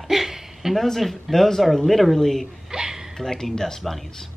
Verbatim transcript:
And those are, those are literally collecting dust bunnies.